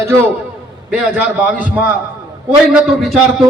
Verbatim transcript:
જો બે હજાર બાવીસ માં કોઈ નતું વિચારતું